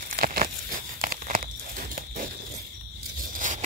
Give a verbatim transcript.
(no speech)